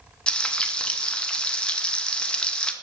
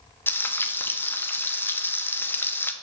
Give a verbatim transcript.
(no speech)